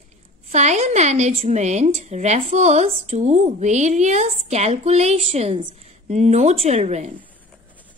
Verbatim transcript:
File management refers to various calculations. No, children.